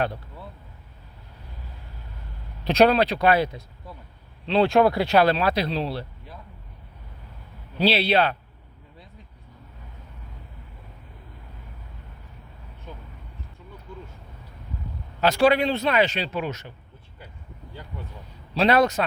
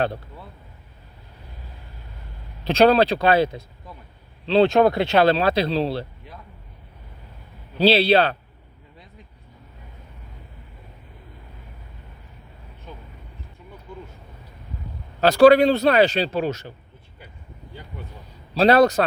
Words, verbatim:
То чого ви матюкаєтесь? Ну, чого ви кричали, мати гнули? Я? Ні, я. Ви звідки? Що ви? Що ми порушили? А скоро він узнає, що він порушив. Почекайте, як вас звати? Мене Олександр.